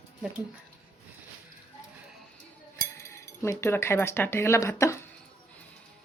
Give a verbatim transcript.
দেখুন ମିଟୁର ଖାଇବା ଷ୍ଟାର୍ଟ ହେଇଗଲା ଭାତ